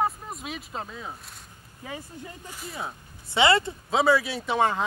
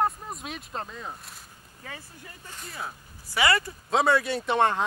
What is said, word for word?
faço meus vídeos também, ó. Que é esse jeito aqui, ó. Certo? Vamos erguer então a